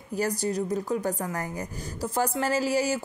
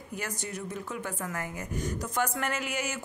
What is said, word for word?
Yes जीजू बिल्कुल पसंद आएंगे। तो फर्स्ट मैंने लिया ये